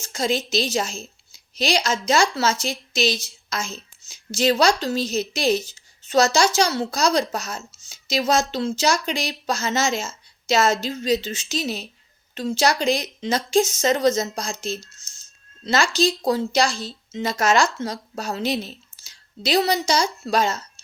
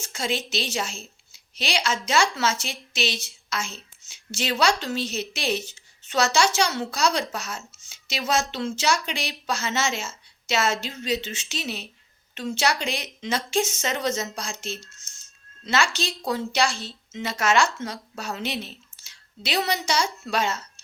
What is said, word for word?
खरे तेज आहे. हे अध्यात्माचे तेज आहे. जेव्हा तुम्ही हे तेज स्वतःच्या मुखावर पाहाल तेव्हा तुमच्याकडे पाहणाऱ्या त्या दिव्य दृष्टीने तुमच्याकडे नक्कीच सर्वजण पाहतील, ना की कोणत्याही नकारात्मक भावनेने. देव म्हणतात, बाळा,